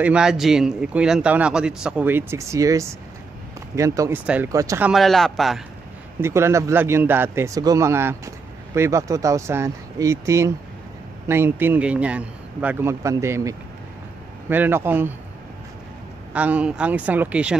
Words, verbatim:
Imagine, kung ilang taon na ako dito sa Kuwait, six years, gantong style ko. At saka malala pa, hindi ko lang na-vlog yung dati. Siguro mga way back two thousand eighteen, nineteen, ganyan, bago mag-pandemic. Meron akong, ang, ang isang location